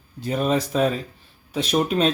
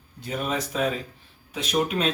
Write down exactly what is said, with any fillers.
जिरा rice तयार आहे. तर शेवटी मी